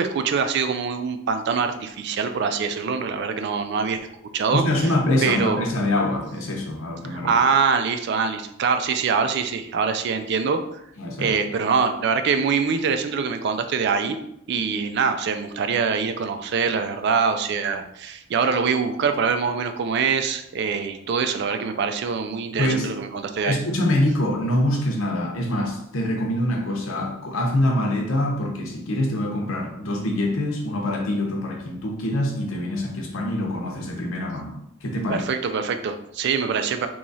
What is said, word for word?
escucho ha sido como un pantano artificial, por así decirlo. La verdad que no, no había O escuchado, sea, es una presa, una pero... presa de agua, es eso a lo que me refiero. Ah, listo, ah, listo. Claro, sí, sí, ahora sí, sí, ahora sí entiendo. Eh, Exacto. pero no, la verdad que muy, muy interesante lo que me contaste de ahí. Y nada, o sea, me gustaría ir a conocer, la verdad, o sea, y ahora lo voy a buscar para ver más o menos cómo es, eh, y todo eso, la verdad que me pareció muy interesante lo que Pues, me contaste de ahí. escúchame, Nico, no busques nada. Es más, te recomiendo una cosa. Co- Haz una maleta porque si quieres te voy a comprar dos billetes, uno para ti y otro para quien tú quieras, y te vienes aquí a España y lo conoces de primera mano. ¿Qué te parece? Perfecto, perfecto. Sí, me pareció